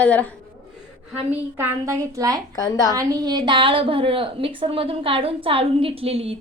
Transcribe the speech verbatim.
जरा हा मी कांदा घेतलाय कांदा आणि हे डाळ भर मिक्सर मधून काढून चाळून घेतलेली